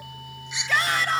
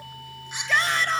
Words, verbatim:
Sky!